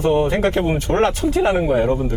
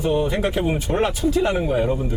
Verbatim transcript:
생각해보면 졸라 촌티나는 거야 여러분들.